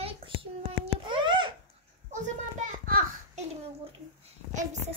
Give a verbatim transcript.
Kuşum ben yapıyorum. O zaman ben ah elimi vurdum. Elbise